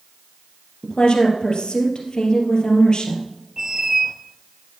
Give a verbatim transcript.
The pleasure of pursuit faded with ownership.